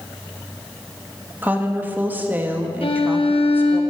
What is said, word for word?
Caught in a full sail, a tropical